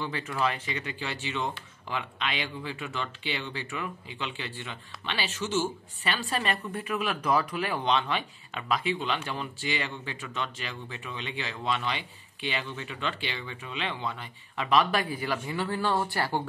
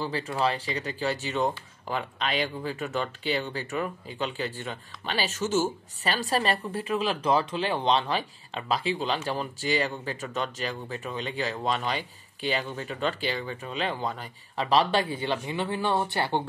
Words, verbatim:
Vector হয় সেক্ষেত্রে কি হয় জিরো, আবার আই একক ভেক্টর ডট কে একক ভেক্টর ইকুয়াল কি হয় জিরো। মানে শুধু সেম সেম একক ভেক্টরগুলো ডট হলে ওয়ান হয়, আর বাকিগুলো যেমন জে একক ভেক্টর ডট জে একক ভেক্টর হলে কি হয় ওয়ান হয়, কে একক ভেক্টর ডট কে একক ভেক্টর হলে ওয়ান হয়। আর বাদ বাকি যেগুলো ভিন্ন ভিন্ন হচ্ছে একক